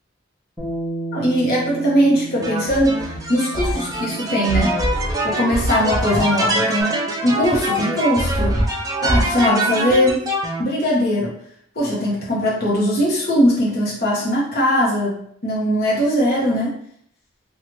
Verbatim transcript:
E é porque também a gente fica pensando nos custos que isso tem, né. Pra começar uma coisa nova, um curso tem custo. Ah, sei lá, vou fazer brigadeiro. Puxa, tem que comprar todos os insumos, tem que ter um espaço na casa, não não é do zero, né.